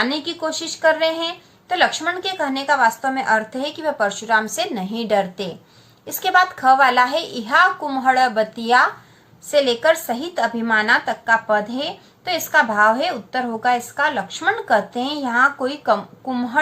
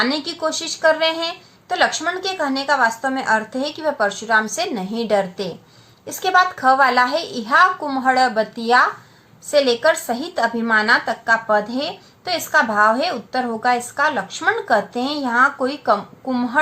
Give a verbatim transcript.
आने की कोशिश कर रहे हैं। तो लक्ष्मण के कहने का वास्तव में अर्थ है कि वह परशुराम से नहीं डरते। इसके बाद ख वाला है इहा कुम्हड़ बतिया से लेकर सहित अभिमाना तक का पद है। तो इसका भाव है उत्तर होगा इसका। लक्ष्मण कहते हैं यहाँ कोई कुम्हड़